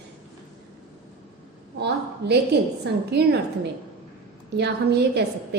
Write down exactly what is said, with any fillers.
और लेकिन संकीर्ण अर्थ में, या हम ये कह सकते